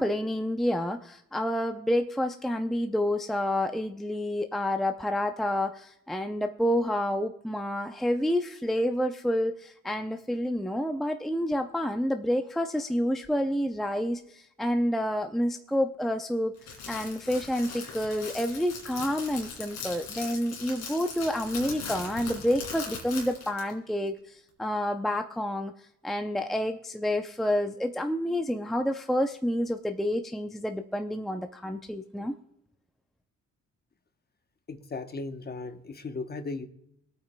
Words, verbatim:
in India, our breakfast can be dosa, idli, or a paratha, and poha, upma, heavy, flavorful, and filling. No, but in Japan, the breakfast is usually rice and uh, miso uh, soup and fish and pickles. Every calm and simple. Then you go to America, and the breakfast becomes the pancake. Uh, bacon and eggs, waffles. It's amazing how the first meals of the day changes that depending on the countries, no? Exactly, Indra. And if you look at the